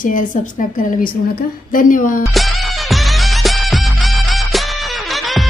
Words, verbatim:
Share subscribe करायला विसरू नका। धन्यवाद।